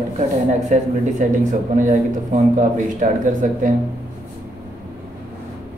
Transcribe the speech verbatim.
Shortcut है, accessibility settings open हो जाएगी तो फ़ोन को आप रीस्टार्ट कर सकते हैं।